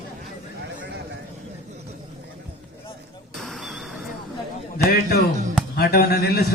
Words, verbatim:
ದಯವಿಟ್ಟು ಆಟವನ್ನು ನಿಲ್ಲಿಸಿ.